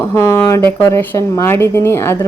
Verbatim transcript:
Decoration ಮಾಡಿದ್ದೀನಿ. ಅದ್ರ